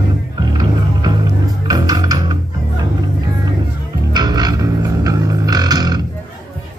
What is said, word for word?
(no speech)